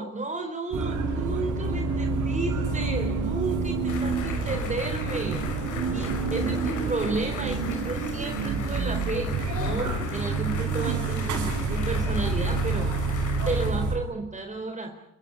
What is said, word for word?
No, no, nunca me entendiste, nunca intentaste entenderme. Y ese es tu problema, y que yo siempre tuve la fe, ¿no? En algún punto va a ser tu personalidad, pero te lo voy a preguntar ahora.